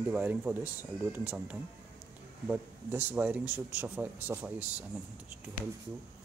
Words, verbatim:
the wiring for this. I'll do it in some time, but this wiring should suffice, suffice I mean to help you